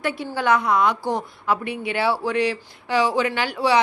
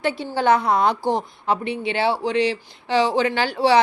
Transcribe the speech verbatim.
திங்களாக ஆக்கும் அப்படிங்கிற ஒரு ஒரு நல்